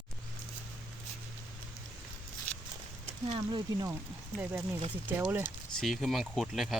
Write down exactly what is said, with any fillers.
งามเลยพี่น้องได้แบบนี้ก็สิแจ๋วเลยสีคือมังคุดเลยครับ